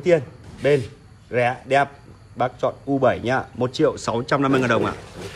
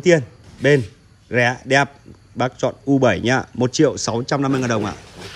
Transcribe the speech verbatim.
tiền, bền, rẻ, đẹp. Bác chọn U bảy nhá, một triệu sáu trăm năm mươi ngàn đồng ạ.